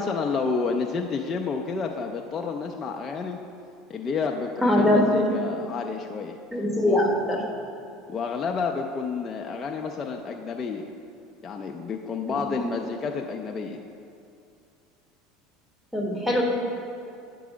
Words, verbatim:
مثلا لو نزلت الجيم وكده فبضطر ان اسمع اغاني اللي هي بتكون اه فيها ده مزيكا عاليه شويه، تنسيق اكتر. واغلبها بتكون اغاني مثلا اجنبيه، يعني بتكون بعض المزيكات الاجنبيه. طب حلو.